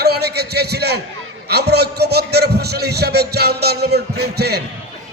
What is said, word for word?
অনেকে চেয়েছিলেন আমরা ঐক্যবদ্ধের ফসল হিসাবে যে আন্দোলন করেছেন